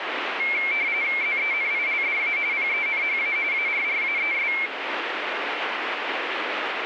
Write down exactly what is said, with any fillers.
(no speech)